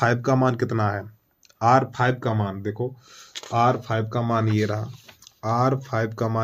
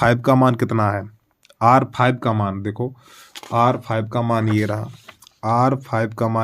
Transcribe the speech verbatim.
five का मान कितना है, आर फाइव का मान देखो, आर फाइव का मान ये रहा, आर फाइव का मान